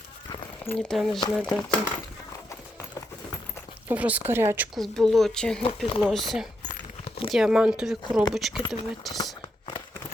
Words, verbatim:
Ніде не знайдете. Розкарячку в болоті на підлозі. Діамантові коробочки дивитися.